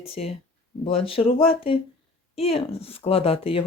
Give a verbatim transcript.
бланширувати і складати його.